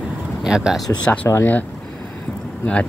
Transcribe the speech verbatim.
Ya agak susah soalnya nggak ada